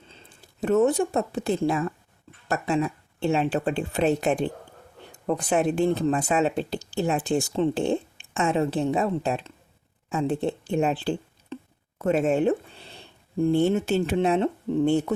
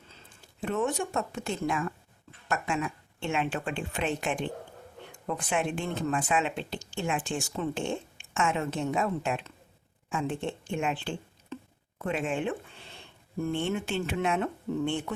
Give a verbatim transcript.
రోజు పప్పు తిన్నా పక్కన ఇలాంటి ఒకటి ఫ్రై కర్రీ ఒకసారి దీనికి మసాలా పెట్టి ఇలా చేసుకుంటే ఆరోగ్యంగా ఉంటారు. అందుకే ఇలాంటి కూరగాయలు నేను తింటున్నాను, మీకు